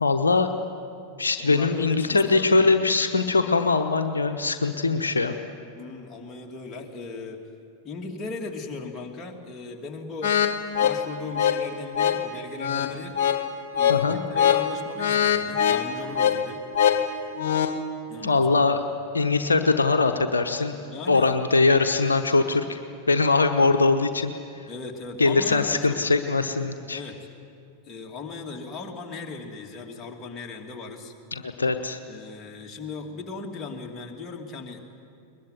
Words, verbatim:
Valla işte benim İngiltere'de hiç öyle bir sıkıntı yok ama Almanya sıkıntıymış ya. Hmm, Almanya'da öyle. Ee, İngiltere'yi de düşünüyorum kanka. Ee, benim bu başvurduğum şeylerden biri, bu belgelerden biri e, Aha. İngiltere'yle anlaşmalıyız dedi. Yardımcı oluruz dedi. Yani Valla İngiltere'de daha rahat edersin. yani Oranın bir de yarısından çoğu Türk. Benim abim orada olduğu için evet evet gelirsen Almanya'da da sıkıntı çok çekmezsin hiç. evet. Ee, Almanya'da Avrupa'nın her yerindeyiz ya. Biz Avrupa'nın her yerinde varız. Evet evet. Ee, şimdi bir de onu planlıyorum yani diyorum ki hani